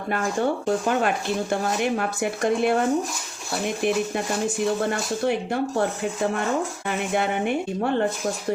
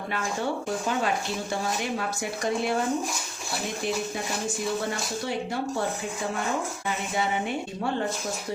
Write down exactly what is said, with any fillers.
ના હોય તો કોઈ પણ વાટકીનું તમારે માપ સેટ કરી લેવાનું અને તે રીતના તમે શીરો બનાવશો તો એકદમ પરફેક્ટ તમારો દાણેદાર અને એમાં લચપચતો